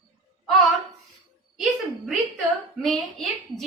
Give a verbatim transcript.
और इस वृत्त में एक